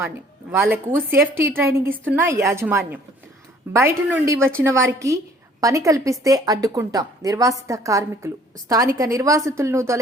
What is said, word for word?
వాళ్లకు safety training ఇస్తున్న యాజమాన్యం. బయట నుండి వచ్చిన వారికి పని కల్పిస్తే అడ్డుకుంటాం. నిర్వాసిత కార్మికులు స్థానిక నిర్వాసితులను తొలగి